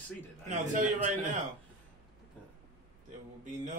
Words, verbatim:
seated. And I'll tell you right now, there will be no